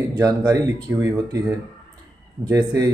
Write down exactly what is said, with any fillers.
जानकारी लिखी हुई होती है। जैसे